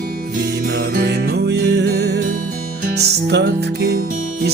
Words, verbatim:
Війна руйнує статки